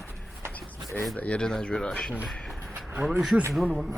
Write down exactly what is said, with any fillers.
İyi de yerine göre şimdi. Valla üşüyorsun oğlum.